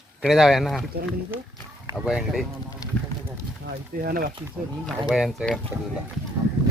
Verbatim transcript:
इकडे जाऊया ना अभयांकडे अभयांचं गणपतीला